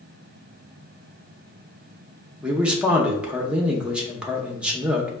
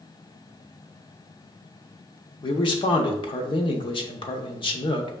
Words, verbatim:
We responded, partly in English and partly in Chinook,